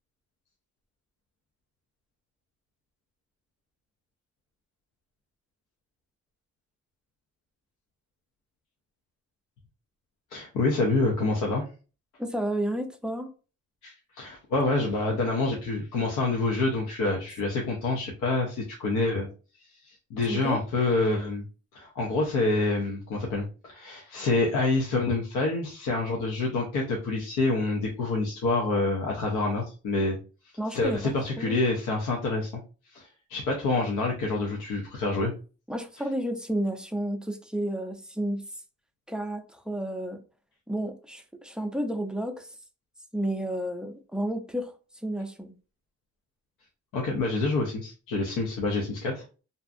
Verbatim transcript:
Oui, salut, heu, comment ça va? Ça va bien et toi? Ouais, ouais, je bah, dernièrement, j'ai pu commencer un nouveau jeu, donc je suis, heu, je suis assez content. Je sais pas si tu connais, heu, des C'est jeux un lequel? peu, hem, en gros, c'est, mmh, comment ça s'appelle? C'est AI Somnium Files, c'est un genre de jeu d'enquête policier où on découvre une histoire, heu, à travers un meurtre, mais Non, je c'est connais assez pas trop. particulier et c'est assez intéressant. Je sais pas toi, en général, quel genre de jeu tu préfères jouer? Moi, je préfère des jeux de simulation, tout ce qui est euh, Sims quatre. euh, Bon, je, je fais un peu de Roblox, mais euh, vraiment pure simulation. OK, bah, j'ai déjà joué aux Sims. J'ai les Sims, bah, j'ai les Sims quatre.